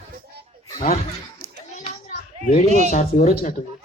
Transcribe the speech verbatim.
వేడిగా sir fever వచ్చినట్టుంది.